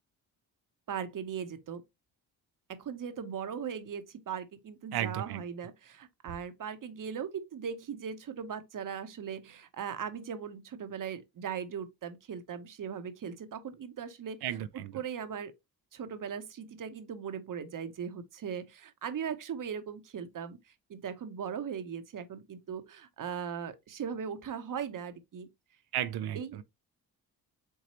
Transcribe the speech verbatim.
পার্কে নিয়ে যেত। এখন যেহেতু বড় হয়ে গিয়েছি পার্কে কিন্তু যাওয়া একদম, হয় না। একদম। আর পার্কে গেলেও কিন্তু দেখি যে ছোট বাচ্চারা আসলে আ আমি যেমন ছোটবেলায় রাইড এ উঠতাম, খেলতাম সেভাবে খেলছে। তখন কিন্তু আসলে একদম, হুট একদম। করেই আমার ছোটবেলার স্মৃতিটা কিন্তু মনে পড়ে যায় যে হচ্ছে আমিও একসময় এরকম খেলতাম। কিন্তু এখন বড় হয়ে গিয়েছি। এখন কিন্তু আ সেভাবে ওঠা হয় না আরকি। একদমই, এই একদম।